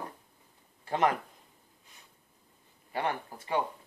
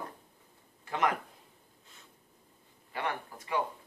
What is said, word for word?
Come on. Come on, let's go.